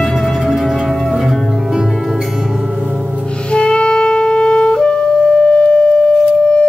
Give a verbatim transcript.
(no speech)